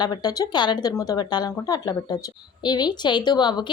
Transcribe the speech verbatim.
అట్లా పెట్టచ్చు, క్యారెట్ తురుముతో పెట్టాలనుకుంటే అట్లా పెట్టచ్చు. ఇవి చైతు బాబుకి